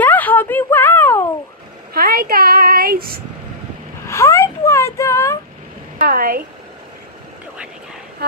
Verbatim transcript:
Yeah, hubby, wow! Hi, guys! Hi, brother! Hi.